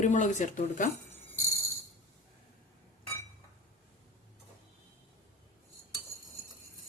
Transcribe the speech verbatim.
കുരുമുളക് ചേർത്ത് കൊടുക്കാം.